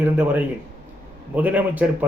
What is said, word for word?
இருந்த வரையில் முதலமைச்சர்